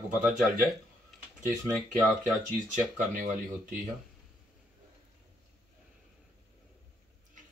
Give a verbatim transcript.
आपको पता चल जाए कि इसमें क्या क्या चीज़ चेक करने वाली होती है।